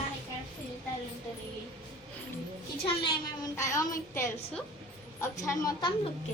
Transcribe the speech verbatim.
ఇక్కడ ఫిల్టర్ ఉంటుంది, కిచెన్లో ఏమేమి ఉంటాయో మీకు తెలుసు. ఒకసారి మొత్తం లుక్